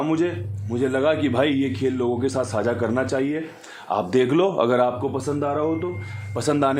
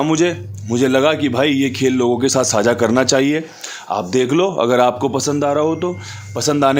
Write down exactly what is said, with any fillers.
मुझे मुझे लगा कि भाई ये खेल लोगों के साथ साझा करना चाहिए। आप देख लो, अगर आपको पसंद आ रहा हो तो। पसंद आने